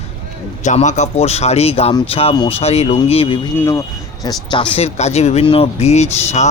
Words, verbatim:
জামা কাপড়, শাড়ি, গামছা, মশারি, লুঙ্গি, বিভিন্ন চাষের কাজে বিভিন্ন বীজ, সার